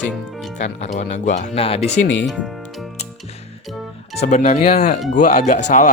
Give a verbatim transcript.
casting ikan arwana gue. Nah di sini sebenarnya gue agak salah